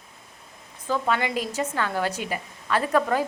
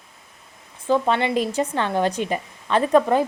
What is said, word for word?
So பன்னெண்டு inches நான் அங்கே வச்சுட்டேன். அதுக்கப்புறம்